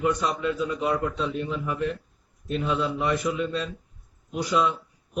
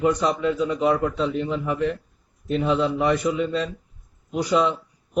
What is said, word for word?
সাপ্লাইয়ের জন্য গড় পড়তা লিমেন হবে তিন হাজার নয়শো লিমেন। পুষা